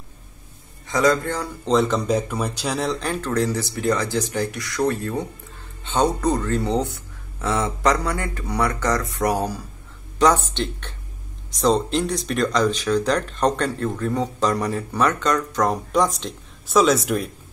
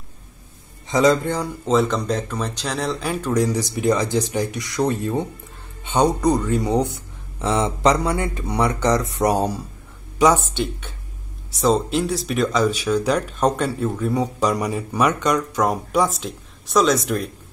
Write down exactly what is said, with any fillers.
Hello everyone, welcome back to my channel, and today in this video I just like to show you how to remove uh, permanent marker from plastic. So in this video I will show you that how can you remove permanent marker from plastic. So let's do it.